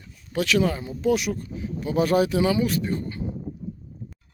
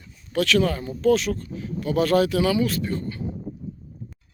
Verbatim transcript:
Починаємо пошук. Побажайте нам успіху!